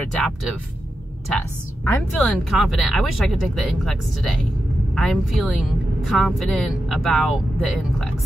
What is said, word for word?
adaptive test. I'm feeling confident. I wish I could take the N C L E X today. I'm feeling confident about the N C L E X.